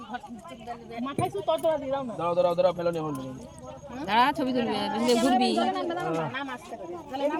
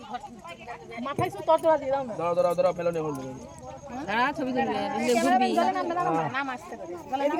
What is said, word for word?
মাথায় শুধু তরতরা দিয়ে দাও না দাও দাও দাও ফেলো না হলো হ্যাঁ ছবি তুলবে বুঝবি নাম আসতে পারে